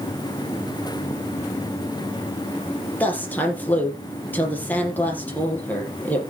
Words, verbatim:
Thus time flew, till the sand glass told her it